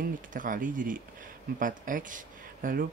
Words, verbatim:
ini kita kali jadi empat X, lalu